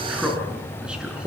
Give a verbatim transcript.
trouble, Mister